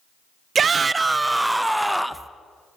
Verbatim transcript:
Get off!